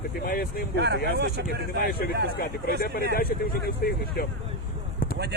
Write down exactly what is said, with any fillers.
Ти маєш з ним бути, ясно чи ні? Ти не маєш його відпускати. Пройде передача, ти вже не встигнеш, Тьом.